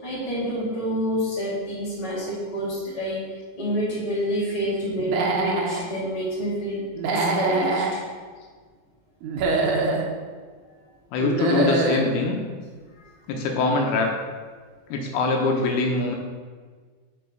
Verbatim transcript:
I tend to, to set these massive goals that I inevitably fail to make, which then makes me feel discouraged. I used to do the same thing. It's a common trap. It's all about building momentum.